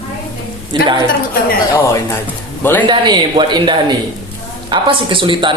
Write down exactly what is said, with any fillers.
Indah. Muter-muter. Oh, Indah. Boleh Indah nih, buat Indah nih. Apa sih kesulitan